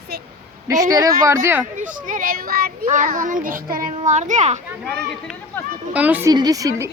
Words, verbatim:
Düşler evi vardı ya. Düşler evi vardı ya. Arda'nın düşler evi vardı ya. Onu sildi sildi.